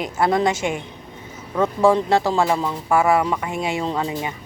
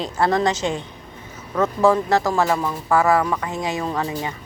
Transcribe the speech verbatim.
Ano na siya eh, root bound na to malamang para makahinga yung ano niya.